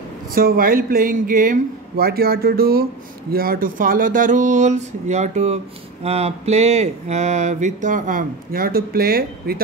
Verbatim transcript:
So while playing game, what you have to do? You have to follow the rules. You have to uh, play uh, with. Uh, um, you have to play with.